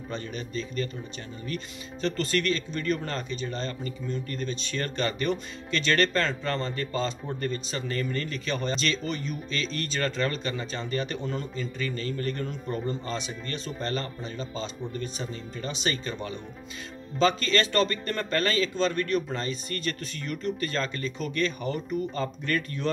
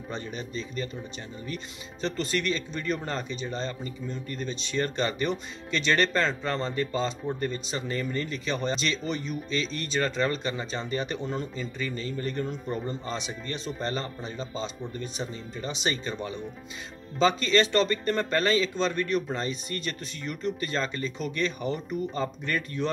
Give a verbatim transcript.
ਭਰਾ ਜਿਹੜੇ ਦੇਖਦੇ ਆ ਤੁਹਾਡਾ ਚੈਨਲ ਵੀ, ਤੇ ਤੁਸੀਂ ਵੀ ਇੱਕ ਵੀਡੀਓ ਬਣਾ ਕੇ ਜਿਹੜਾ ਹੈ ਆਪਣੀ ਕਮਿਊਨਿਟੀ ਦੇ ਵਿੱਚ ਸ਼ੇਅਰ ਕਰ ਦਿਓ ਕਿ ਜਿਹੜੇ ਭੈਣ ਭਰਾਵਾਂ ਦੇ ਪਾਸਪੋਰਟ ਦੇ ਵਿੱਚ ਸਰਨੇਮ ਨਹੀਂ ਲਿਖਿਆ ਹੋਇਆ, ਜੇ ਉਹ ਯੂ ਏ ਈ ਜਿਹੜਾ ਟਰੈਵਲ ਕਰਨਾ ਚਾਹੁੰਦੇ ਆ ਤੇ ਉਹਨਾਂ ਨੂੰ ਐਂਟਰੀ ਨਹੀਂ ਮਿਲੇਗੀ, ਉਹਨਾਂ ਨੂੰ ਪ੍ਰੋਬਲਮ ਆ ਸਕਦੀ ਹੈ। ਸੋ ਪਹਿਲਾਂ ਆਪਣਾ ਜਿਹੜਾ ਪਾਸਪੋਰਟ ਦੇ ਵਿੱਚ ਸਰਨੇਮ ਜਿਹੜਾ ਸਹੀ ਕਰਵਾ ਲਵੋ। ਬਾਕੀ ਇਸ ਟੌਪਿਕ ਤੇ ਮੈਂ ਪਹਿਲਾਂ ਹੀ ਇੱਕ ਵਾਰ ਵੀਡੀਓ ਬਣਾਈ ਸੀ, ਜੇ ਤੁਸੀਂ YouTube ਤੇ ਜਾ ਕੇ ਲਿਖੋਗੇ ਹਾਊ ਟੂ ਅਪਗ੍ਰੇਡ ਯੂਅਰ